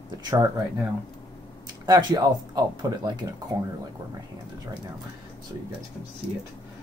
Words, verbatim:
the chart right now. Actually, I'll I'll put it like in a corner, like where my hand is right now, so you guys can see it.